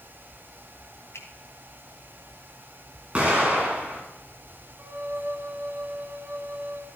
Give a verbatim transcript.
(no speech)